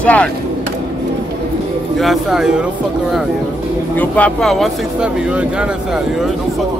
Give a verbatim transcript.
Outside. You're outside, yo. Don't fuck around, yo. Yo, pop out. one six seven, you're in Ghana side, yo. Don't fuck around.